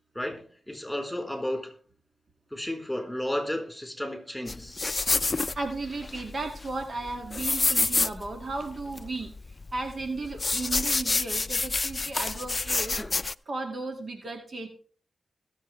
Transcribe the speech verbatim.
right? It's also about pushing for larger systemic changes. Absolutely, that's what I have been thinking about. How do we, as indi- individuals, effectively advocate for those bigger cha-